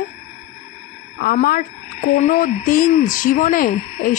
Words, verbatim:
আমার কোনো দিন জীবনে এই